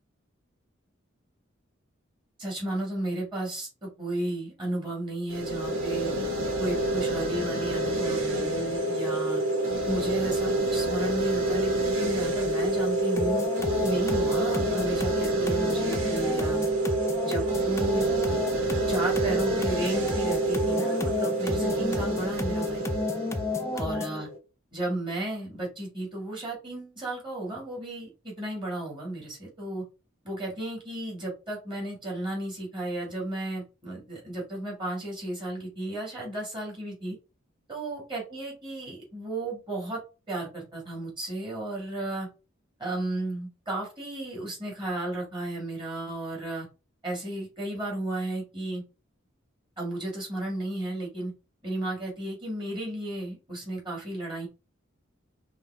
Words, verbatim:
सच मानो तो मेरे पास तो कोई अनुभव नहीं है जहाँ पे कोई खुशहाली वाली अनुभव हो या मुझे ऐसा कुछ स्मरण नहीं होता। लेकिन जहाँ तक मैं जानती हूँ, मेरी माँ हमेशा कहती है मुझे कि या जब तू चार पैरों पे रेंगती रहती थी ना, मतलब मेरे से तीन साल बड़ा है मेरा भाई। और अ, जब मैं बच्ची थी तो वो शायद तीन साल का होगा, वो भी इतना ही बड़ा होगा मेरे से। तो वो कहती हैं कि जब तक मैंने चलना नहीं सीखा या जब मैं अ, जब तक मैं पाँच या छह साल की थी या शायद दस साल की भी थी, तो कहती है कि वो बहुत प्यार करता था मुझसे और अम, काफ़ी उसने ख़्याल रखा है मेरा। और अ, ऐसे कई बार हुआ है कि अब मुझे तो स्मरण नहीं है, लेकिन मेरी माँ कहती है कि मेरे लिए उसने काफ़ी लड़ाई